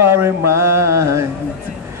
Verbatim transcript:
Are in mind.